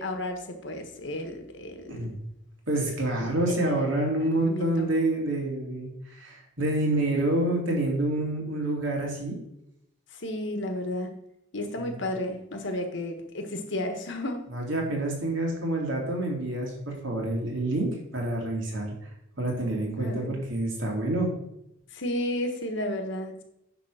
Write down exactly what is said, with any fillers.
ahorrarse pues el, el, Pues claro, se el ahorran un montón alojamiento. de, de- de dinero teniendo un, un lugar así. Sí, la verdad. Y está muy Sí. padre. No sabía que existía eso. Oye, apenas tengas como el dato, me envías por favor el, el link para revisar, para tener en cuenta Claro. porque está bueno. Sí, sí, la verdad.